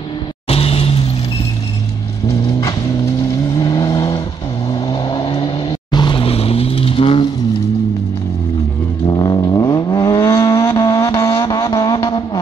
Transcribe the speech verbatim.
(no speech)